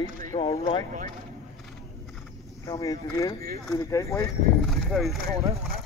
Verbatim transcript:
to our right, coming into view through the gateway, through the closed corner.